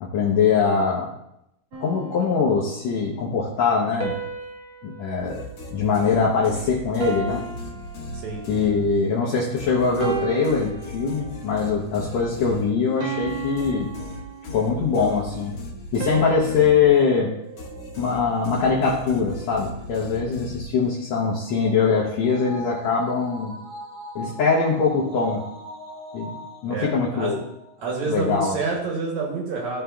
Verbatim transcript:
aprender a como, como se comportar, né? É, de maneira a parecer com ele, né? Sim. E eu não sei se tu chegou a ver o trailer do filme, mas as coisas que eu vi eu achei que ficou muito bom, assim. E sem parecer uma, uma caricatura, sabe? Porque às vezes esses filmes que são cinebiografias, eles acabam... Eles perdem um pouco o tom. Não é, fica muito às, às vezes legal. Dá muito certo, às vezes dá muito errado.